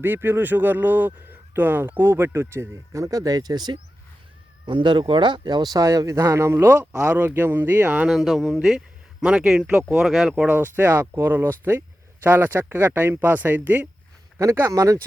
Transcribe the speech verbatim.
బీపీలు షుగర్లు కొవ్వు పట్టి వచ్చేది. కనుక దయచేసి అందరూ కూడా వ్యవసాయ విధానంలో ఆరోగ్యం ఉంది, ఆనందం ఉంది. మనకి ఇంట్లో కూరగాయలు కూడా వస్తాయి, ఆ కూరలు వస్తాయి, చాలా చక్కగా టైం పాస్ అయింది. కనుక మనం